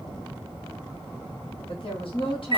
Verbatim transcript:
But there was no time.